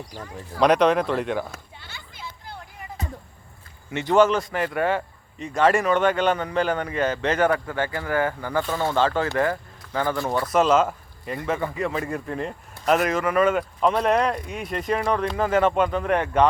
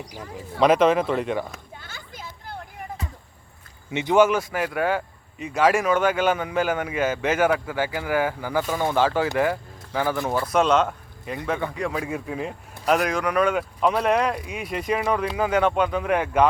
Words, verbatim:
ಮನೆ ತವೇನೆ ತೊಳಿತೀರಾ? ನಿಜವಾಗ್ಲೂ ಸ್ನೇಹಿತರೆ, ಈ ಗಾಡಿ ನೋಡಿದಾಗೆಲ್ಲ ನನ್ನ ಮೇಲೆ ನನಗೆ ಬೇಜಾರಾಗ್ತದೆ. ಯಾಕೆಂದರೆ ನನ್ನ ಹತ್ರನೂ ಒಂದು ಆಟೋ ಇದೆ, ನಾನು ಅದನ್ನು ಒರೆಸಲ್ಲ, ಹೆಂಗೆ ಬೇಕೋ ಹಾಗೆ ಮಡಗಿರ್ತೀನಿ. ಆದರೆ ಇವ್ರನ್ನ ನೋಡಿದ್ರೆ ಆಮೇಲೆ ಈ ಶಶಿ ಅಣ್ಣವ್ರದ್ದು ಇನ್ನೊಂದು ಏನಪ್ಪ ಅಂತಂದರೆ, ಗಾ